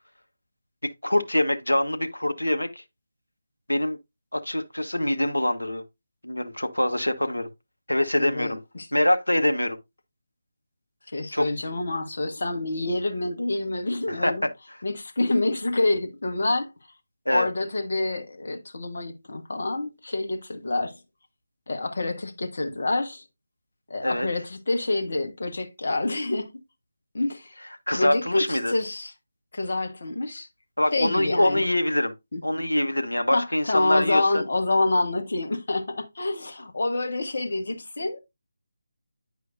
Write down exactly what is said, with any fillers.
Bir kurt yemek, canlı bir kurdu yemek benim açıkçası midemi bulandırıyor. Bilmiyorum, çok fazla şey yapamıyorum. Heves edemiyorum. Evet. Merak da edemiyorum. Şey Çok söyleyeceğim ama söylesem mi yerim mi değil mi bilmiyorum. Meksika, Meksika'ya gittim ben. evet. Orada tabii e, tuluma gittim falan. Şey getirdiler. E, aperatif getirdiler. E, Evet. aperatif de şeydi, böcek geldi. Böcek de Kızartılmış mıydı? çıtır kızartılmış. Bak, Şey onu gibi onu yani. yiyebilirim. Onu yiyebilirim. Yani başka Hah, tamam, insanlar o zaman yiyorsa. o zaman anlatayım. O böyle şeydi, cipsin